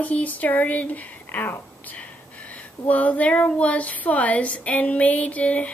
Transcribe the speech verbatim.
He started out. Well, there was Fuzz and made